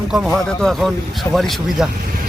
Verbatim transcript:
কম হওয়াতে তো এখন সবারই সুবিধা।